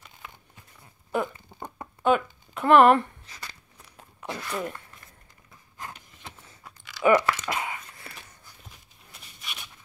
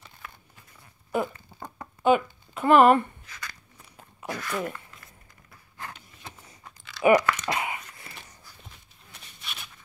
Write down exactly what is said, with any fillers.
Uh, oh, come on. Can't do it. Uh,